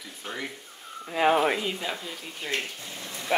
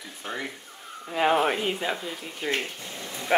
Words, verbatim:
fifty-three? No, he's not fifty-three. But